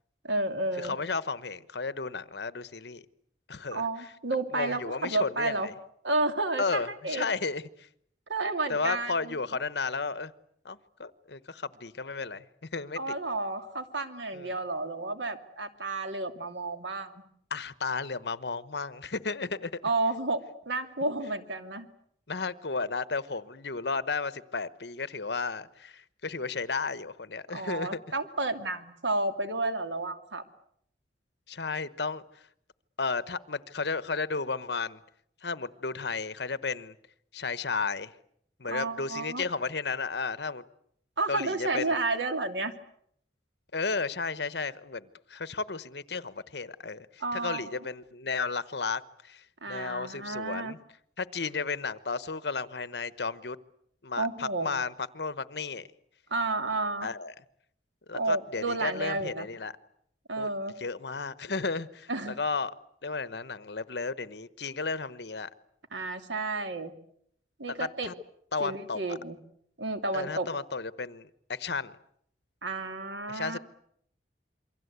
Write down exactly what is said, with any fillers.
เออเออคือเขาไม่ชอบฟังเพลงเขาจะดูหนังแล้วดูซีรีส์เอออ๋อดูไปงงอยู่ว่าไม่แล้วก็ขับรชนได้ยังไงถไปเหรอเออ เอ ใช่อใช่ใช่เหมือนกัแต่ว่าพอนอยู่กับเขานานๆแล้วเออเอ้าก็เออก็ขับดีก็ไม่เป็นไรไม่ติดอ๋อเหรอเขาฟังอย่างอืมเดียวเหรอหรือว่าแบบอาตาเหลือบมามองบ้างอ่ะตาเหลือบมามองมั่ง อ๋อน่ากลัวเหมือนกันนะน่ากลัวนะแต่ผมอยู่รอดได้มาสิบแปดปีก็ถือว่าก็ถือว่าใช้ได้อยู่คนเนี้ย อ๋อต้องเปิดหนังซอไปด้วยเหรอระหว่างขับใช่ต้องเอ่อถ้ามันเขาจะเขาจะดูประมาณถ้าหมดดูไทยเขาจะเป็นชายชายเหมืออ๋นแบบดูซิกเนเจออร์ของประเทศนั้นอ่ะอ่าถ้าหมดเกาอ๋อเขาดูหลีจะเป็นชายชายด้วยเหรอเนี่ยเออใช่ใช่ใช่เหมือนเขาชอบดูซิกเนเจอร์ของประเทศอ่ะเอออ๋ถ้าเกาหลีจะเป็อนแนวลักอ่ๆแนวสืบาสวนถ้าจีนจะเป็นหนังต่อสู้กำลังภายในจอมยุทธมาโอ้โหพักมารพักโน่นพักนี่อ่าอ่าเออแล้โอ้วก็เดี๋ยวนี้ดูหลายแนก็เริ่มวอยู่นะเห็นอันนี้ละเออ โอ้เยอะมาก แล้วก็ เรียกว่าอะไรนะหนังเลิฟเลิฟเดี๋ยวนี้จีนก็เริ่มทำดีละอ่าใช่นี่แล้วก็ติดก็ถ้าตะซีวันรีส์จีนตกอ่ะอืมตะเออวันตกถ้าตะวันตกจะเป็นแอคชั่นอ่แอคาชั่น